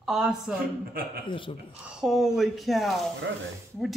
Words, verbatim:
Awesome. Holy cow. What are they?